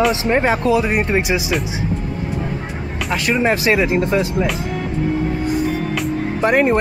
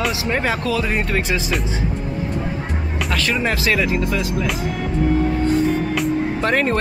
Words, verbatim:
Oh, maybe I called it into existence. I shouldn't have said it in the first place. But anyway.